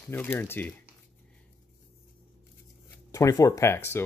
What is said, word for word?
No guarantee. twenty-four packs, so